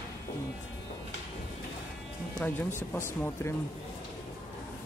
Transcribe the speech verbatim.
Вот. Пройдемся, посмотрим.